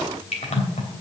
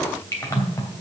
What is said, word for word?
(no speech)